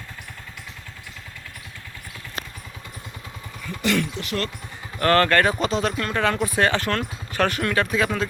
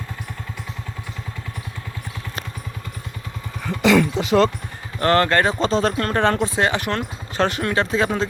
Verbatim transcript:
দর্শক গাড়িটা কত হাজার কিলোমিটার রান করছে আসুন সরাসরি মিটার থেকে আপনাদের